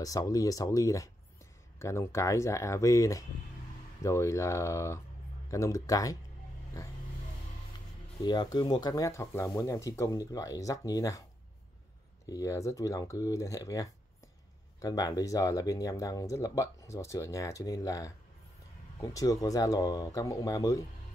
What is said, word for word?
sáu ly sáu ly này, Canon cái dài a vê này, rồi là Canon đực cái. Đấy. Thì cứ mua các mét hoặc là muốn em thi công những loại rắc như thế nào thì rất vui lòng cứ liên hệ với em. Căn bản bây giờ là bên em đang rất là bận do sửa nhà cho nên là cũng chưa có ra lò các mẫu má mới.